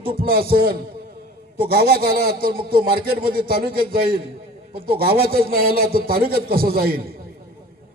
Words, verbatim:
तुपला असेल तो गावात आला तर मग तो मार्केटमध्ये तालुक्यात जाईल, पण तो गावातच नाही आला तर तालुक्यात कसं जाईल?